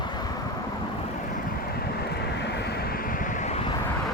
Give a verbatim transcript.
(no speech)